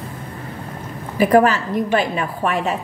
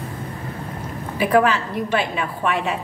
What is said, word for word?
Để các bạn, như vậy là khoai đã